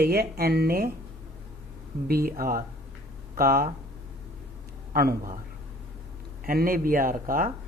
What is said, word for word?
ये N A B are का अणुभार, N A B are का